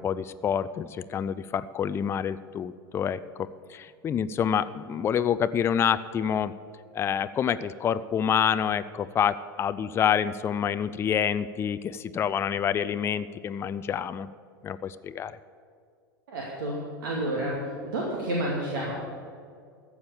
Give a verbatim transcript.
po' di sport, cercando di far collimare il tutto, ecco. Quindi insomma, mhmm, volevo capire un attimo, ehm, com'è che il corpo umano, ecco, fa ad usare insomma i nutrienti che si trovano nei vari alimenti che mangiamo. Me lo puoi spiegare? Certo, allora, dopo che mangiamo